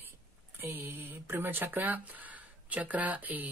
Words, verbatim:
eh, primer chakra, chakra eh,